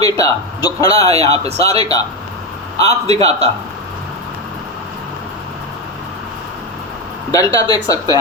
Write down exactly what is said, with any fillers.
बेटा जो खड़ा है यहाँ पे सारे का आंख दिखाता है, डंडा देख सकते हैं।